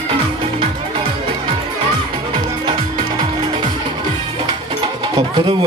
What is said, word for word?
Hoppa da